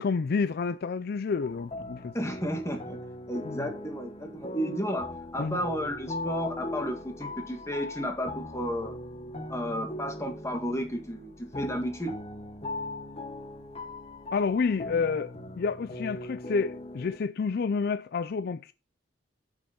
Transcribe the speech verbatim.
comme vivre à l'intérieur du jeu. En fait. Exactement, exactement. Et dis-moi, à part euh, le sport, à part le footing que tu fais, tu n'as pas d'autres euh, euh, passe-temps favoris que tu, tu fais d'habitude? Alors oui, il euh, y a aussi un truc, c'est j'essaie toujours de me mettre à jour dans